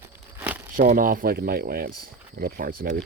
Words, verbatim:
showing off like Night Lance and the parts and everything.